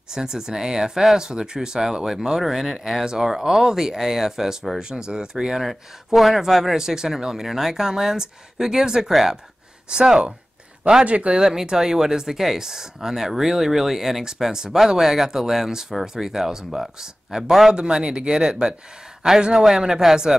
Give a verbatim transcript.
Since it's an A F S with a true silent wave motor in it, as are all the A F S versions of the three hundred, four hundred, five hundred, six hundred millimeter Nikon lens, who gives a crap? So, logically, let me tell you what is the case on that really, really inexpensive. By the way, I got the lens for three thousand bucks. I borrowed the money to get it, but there's no way I'm going to pass up